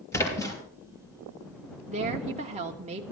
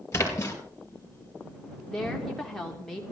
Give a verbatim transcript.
There he beheld Maiden